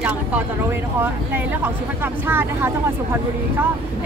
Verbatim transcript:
อย่างกอตระเวนในเรื่องของชีวประจำชาตินะคะจังหวัดสุพรรณบุรีก็ใน